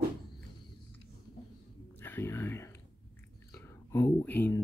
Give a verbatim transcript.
Ôi in